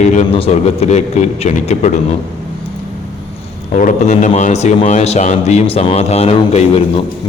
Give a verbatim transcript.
നിന്ന് സ്വർഗത്തിലേക്ക് ക്ഷണിക്കപ്പെടുന്നു. അതോടൊപ്പം തന്നെ മാനസികമായ ശാന്തിയും സമാധാനവും കൈവരുന്നു.